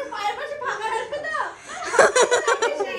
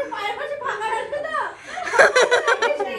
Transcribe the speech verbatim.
পায়ের পাশে ভাঙা রাখবে তো